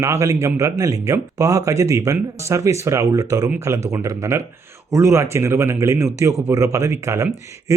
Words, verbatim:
நாகலிங்கம், ரத்னலிங்கம், பா கஜதீபன், சர்வேஸ்வரா உள்ளிட்டோரும் கலந்து கொண்டிருந்தனர். உள்ளூராட்சி நிறுவனங்களின் உத்தியோகபூர்வ பதவிக்காலம்